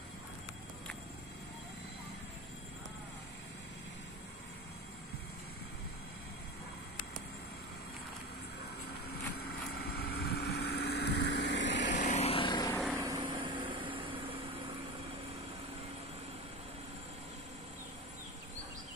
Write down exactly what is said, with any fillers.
(no speech)